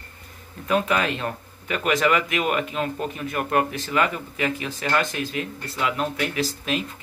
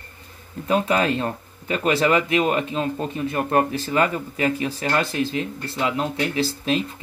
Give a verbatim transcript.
Então tá aí, ó. Outra coisa, ela deu aqui um pouquinho de gel próprio desse lado, eu botei aqui a serragem, vocês verem. Desse lado não tem, desse tem, porque